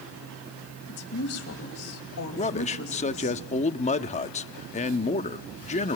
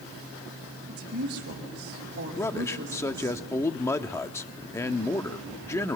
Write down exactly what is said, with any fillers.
Its usefulness or rubbish such as old mud huts and mortar generally